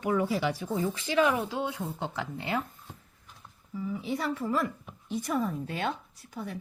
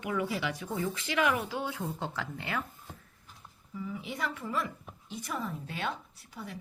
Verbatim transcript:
볼록 해가지고 욕실하러도 좋을 것 같네요. 음, 이 상품은 이천 원인데요. 십 퍼센트